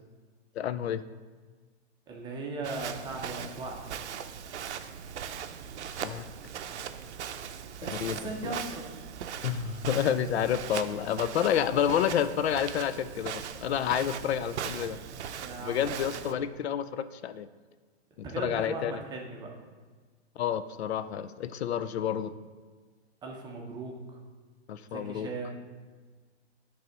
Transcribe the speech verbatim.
ده انه ايه؟ اللي هي بتاع الأنواع. تقريبا. مش عارف والله، بتفرج ع- انا بقول لك هتفرج عليه تاني عشان كده، بس انا عايز اتفرج على الفيلم ده يا بجد عم يا اسطى، بقالي كتير قوي ما اتفرجتش عليه. انت كده نتفرج على ايه تابع أحمد تاني؟ حلمي بقى. اه بصراحه يا اسطى، اكس لارج برضه. ألف مبروك. الف زكي مبروك. شان.